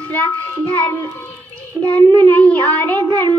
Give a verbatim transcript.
धर्म धर्म नहीं और धर्म